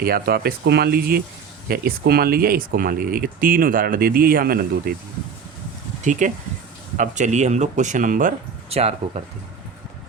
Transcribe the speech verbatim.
या तो आप इसको मान लीजिए या इसको मान लीजिए इसको मान लीजिए कि तीन उदाहरण दे दिए, यहाँ मैंने दो दे दिए। ठीक है, अब चलिए हम लोग क्वेश्चन नंबर चार को करते हैं।